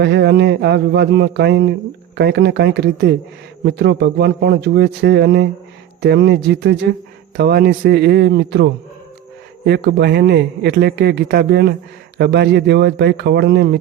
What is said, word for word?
રહે અને આ વિવાદમાં કાંઈ કંઈક ને કંઈક રીતે મિત્રો ભગવાન પણ જુએ છે અને તેમની જીત જ થવાની છે. એ મિત્રો એક બહેને એટલે કે ગીતાબેન રબારીએ દેવરાજભાઈ ખવડને